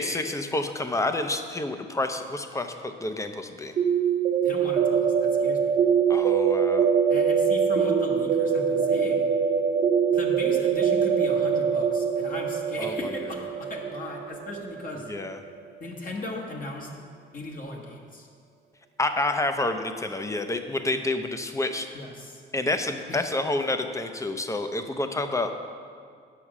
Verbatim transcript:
six is supposed to come out. I didn't hear what the price. What's the price of the game supposed to be? They don't want to tell us. That scares me. Oh wow. And, and see, from what the leakers have been saying, the base edition could be a hundred bucks, and I'm scared. Oh my God. I'm not, especially because yeah. Nintendo announced eighty dollar games. I, I have heard Nintendo. Yeah, they what they did with the Switch. Yes. And that's a that's a whole nother thing too. So if we're gonna talk about